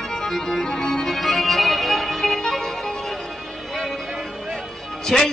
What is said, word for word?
前